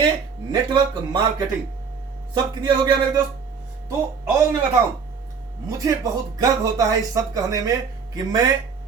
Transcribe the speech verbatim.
Network marketing. सब clear हो गया मेरे दोस्त? तो और मैं बताऊं, मुझे बहुत गर्व होता है इस सब कहने में कि मैं